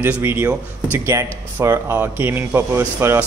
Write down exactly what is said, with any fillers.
this video to get for uh, gaming purpose, for a